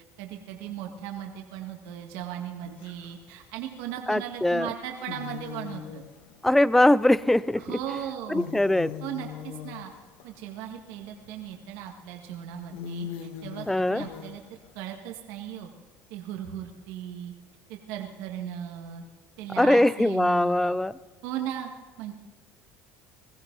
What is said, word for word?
कधी-कधी मोठ्यामध्ये पण होतं, जवानीमध्ये आणि कोणाकोणाला तर अच्छा. म्हातारपणामध्ये पण होतं. अरे बापरे! पण हो. खरंच. हो, नक्कीच ना. मग जेव्हा हे पहिलं प्रेम येतं ना आपल्या जीवनामध्ये, तेव्हा कधी हां. आपल्याला ते कळतच नाही हो. ते हुरहुरती, ते थरथरणं, ते अरे लाज वाह, वाह, येणं. वाह! हो ना. म्हण